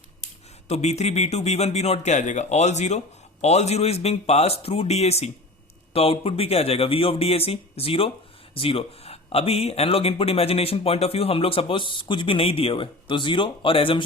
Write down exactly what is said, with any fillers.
तो B three B to be one B not क्या आ जाएगा, all zero, all zero is being pass through DAC, तो output भी क्या आ जाएगा, we of DAC zero zero. अभी analogue input imagination point of view हम लोग सपोज कुछ भी नहीं दिए हुए तो जीरो और एजम्पशन